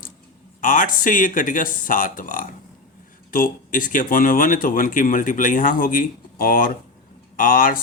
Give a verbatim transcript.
आठ से ये कट गया सात बार, तो इसके अपॉन में वन है तो वन की मल्टीप्लाई यहाँ होगी और आर